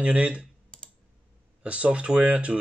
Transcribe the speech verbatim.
You need a software to